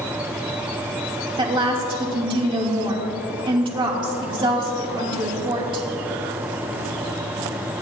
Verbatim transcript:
At last he can do no more, and drops exhausted onto a thwart.